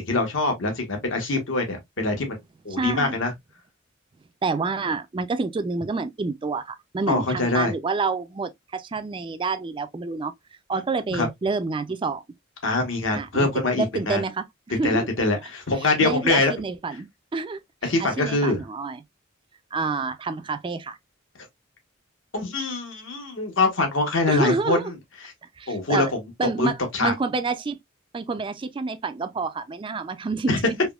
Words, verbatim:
สิ่งที่เราชอบแล้วสิ่งนั้นเป็นอาชีพด้วยเนี่ยเป็นอะไรที่มันโอ้ใช่ ดีมากเลยนะแต่ว่ามันก็ถึงจุดหนึ่งมันก็เหมือนอิ่มตัวค่ะมันเหอ๋อมือนเข้าใจได้ทำงานหรือว่าเราหมดแพชชั่นในด้านนี้แล้วก็ไม่รู้เนาะออยก็เลยไปครับเริ่มงานที่สองอ่ามีงานอ่าเพิ่มขึ้นมาอีเริ่มตื่กหนึ่งงานนเต้นไหมคะ ตื่นเต้นแล้วตื่นเต้นแล้วผมงานเดียวผมเหนื่อยแล้วนี่คืออาชีพในฝัน อาชีพ อาชีพในฝันก็คือฝันของออยอ่าทำคาเฟ่ค่ะอื้อหือความฝันของใครหลายๆคนโอ้พูดแต่แล้วผมตมันบมือมันตบฉาก มันควรเป็นอาชีพมันควรเป็นอาชีพแค่ในฝันก็พอค่ะไม่น่ามาทำจริง